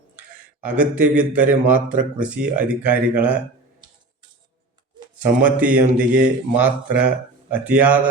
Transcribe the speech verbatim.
ಅಗತ್ಯವಿದ್ದರೆ ಮಾತ್ರ ಕೃಷಿ ಅಧಿಕಾರಿಗಳ ಸಮ್ಮತಿಯೊಂದಿಗೆ ಮಾತ್ರ ಅತಿಯಾದ